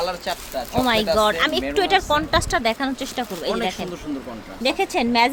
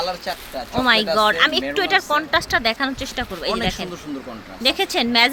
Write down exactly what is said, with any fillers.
Colour চারটা। ও মাই god, আমি একটু এটার কন্ট্রাস্টটা দেখানোর চেষ্টা করব। এই যে দেখেন, সুন্দর সুন্দর কন্ট্রাস্ট দেখেছেন।